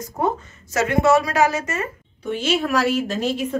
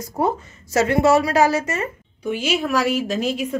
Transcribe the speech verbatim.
इसको serving bowl में डाल लेते हैं। तो ये हमारी धनिया की